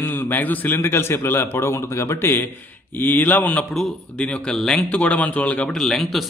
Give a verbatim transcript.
maximum cylindrical షేప్లో ఇలా పొడవు ఉంటుంది కాబట్టి ఇలా ఉన్నప్పుడు దీని యొక్క లెంగ్త్ కూడా మనం చూడాలి కాబట్టి లెంగ్త్